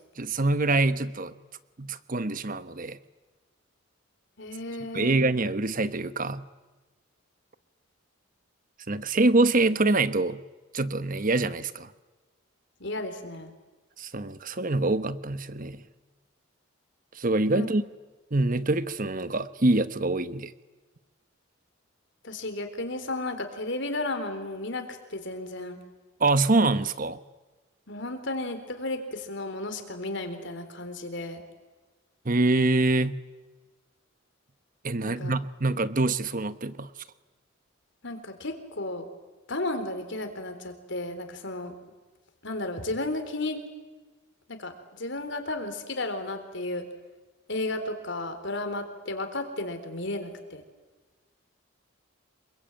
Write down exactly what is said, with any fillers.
ちょっとそのぐらいちょっと突っ込んでしまうので、へ映画え。にはうるさいというか、そうなんか整合性取れないと、ちょっとね、嫌じゃないですか。嫌ですね。そう、なんかそういうのが多かったんですよね。それが意外と、でうん、ネットフリックスのなんかいいやつが多いんで。私逆にそのなんかテレビドラマもう見なくって全然。ああ、そうなんですか。もう本当にネットフリックスのものしか見ないみたいな感じで、へえ。え、な、なんか、な、なんかどうしてそうなってたんですか？なんか結構我慢ができなくなっちゃって、なんかその、なんだろう、自分が気に、なんか自分が多分好きだろうなっていう映画とかドラマって分かってないと見れなくて。